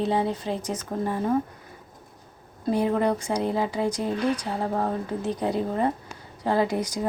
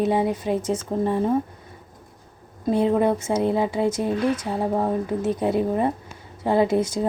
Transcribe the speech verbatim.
ఇలానే ఫ్రై చేసుకున్నాను. మీరు కూడా ఒకసారి ఇలా ట్రై చేయండి, చాలా బాగుంటుంది. కర్రీ కూడా చాలా టేస్టీగా